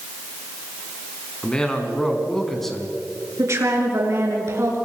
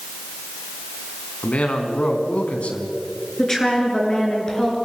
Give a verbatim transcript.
A man on the road, Wilkinson. The tread of a man in pelt